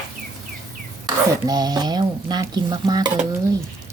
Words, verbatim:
เสร็จแล้วน่ากินมากๆเลย